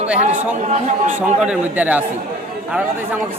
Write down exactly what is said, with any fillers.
এখানে সংকটের মধ্যে আছি আর কথা হচ্ছে আমাকে